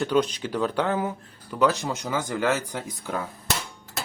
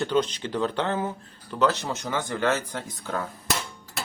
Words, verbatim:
Трошечки довертаємо, то бачимо, що у нас з'являється іскра.